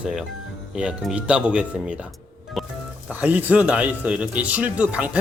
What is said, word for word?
있어요. 예, 그럼 이따 보겠습니다. 나이스 나이스. 이렇게 쉴드 방패